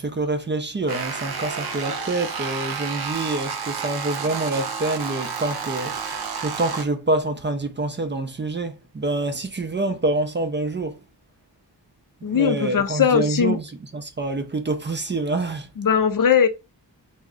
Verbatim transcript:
fait que réfléchir, hein, ça me casse un peu la tête. euh, je me dis, est-ce que ça en vaut vraiment la peine le temps que, le temps que je passe en train d'y penser dans le sujet? Ben, si tu veux, on part ensemble un jour. Oui, on peut Mais faire quand je ça dis un aussi. jour, ça sera le plus tôt possible, hein. Ben, en vrai,